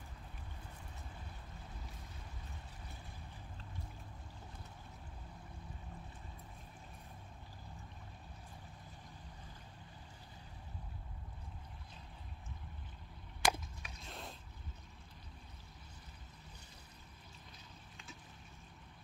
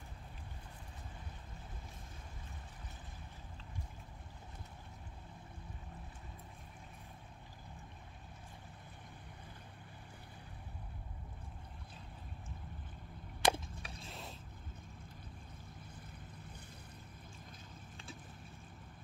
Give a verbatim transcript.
(no speech)